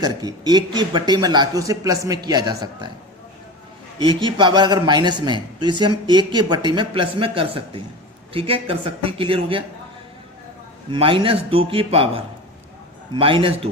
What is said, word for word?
करके एक के बटे में लाके उसे प्लस में किया जा सकता है। एक की पावर अगर माइनस में है तो इसे हम एक के बटे में प्लस में कर सकते हैं। ठीक है, कर सकते हैं। क्लियर हो गया। माइनस दो की पावर माइनस दो